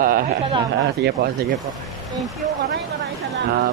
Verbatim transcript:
Salamat. Sige po, sige po. Thank you. Maraming maraming salamat. Uh,